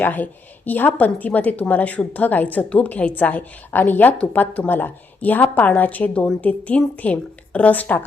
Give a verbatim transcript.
आहे. ह्या पंथीमध्ये तुम्हाला शुद्ध गाईचं तूप घ्यायचं आहे आणि या तुपात तुम्हाला ह्या पानाचे दोन ते तीन थेंब रस टाका.